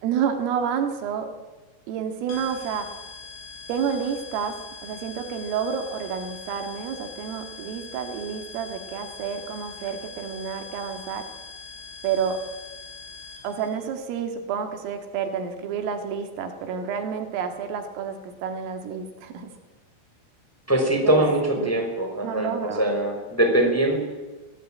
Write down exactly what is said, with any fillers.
no, no avanzo y encima, o sea, tengo listas, o sea, siento que logro organizarme, o sea, tengo listas y listas de qué hacer, cómo hacer, qué terminar, qué avanzar, pero, o sea, en eso sí, supongo que soy experta en escribir las listas, pero en realmente hacer las cosas que están en las listas, Pues sí, toma pues mucho tiempo, no ajá, o logro. sea, dependiendo.